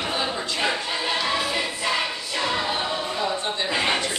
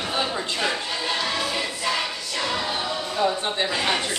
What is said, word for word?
I feel like we're at church. Oh, it's not there, but not church.